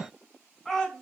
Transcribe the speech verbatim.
(no speech)